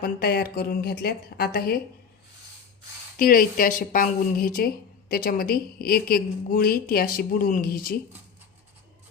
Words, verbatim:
पण तयार करून घेतल्यात। आता हे तीळ इथे असे पांगून घ्यायचे, त्याच्यामध्ये एक एक गुळी ती अशी बुडवून घ्यायची।